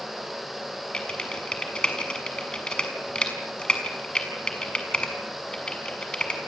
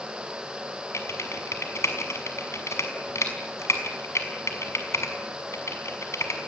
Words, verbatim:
(no speech)